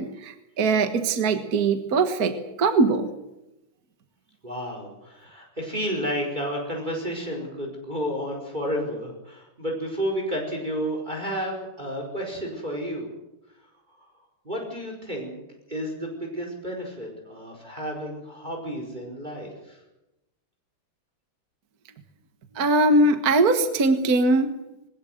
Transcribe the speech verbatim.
Uh, it's like the perfect combo. Wow. I feel like our conversation could go on forever. But before we continue, I have a question for you. What do you think is the biggest benefit of having hobbies in life? Um, I was thinking